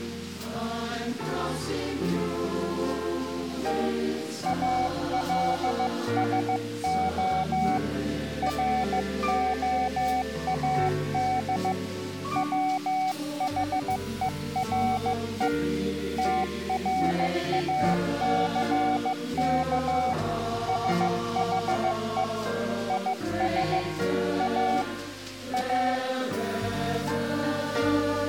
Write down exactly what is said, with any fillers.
I'm crossing you with sun, sun